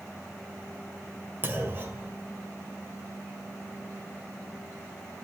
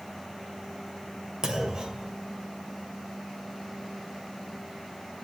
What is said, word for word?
(no speech)